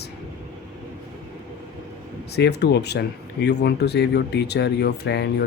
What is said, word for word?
Save to option. You want to save your teacher, your friend, your